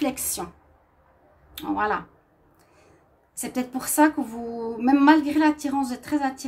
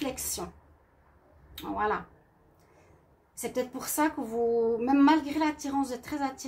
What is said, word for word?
flexion. Voilà. C'est peut-être pour ça que vous, même malgré l'attirance, vous êtes très attiré